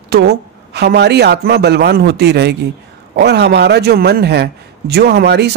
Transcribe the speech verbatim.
तो हमारी आत्मा बलवान होती रहेगी और हमारा जो मन है, जो हमारी